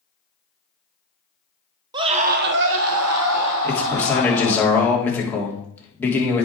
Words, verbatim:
Its personages are all mythical, beginning with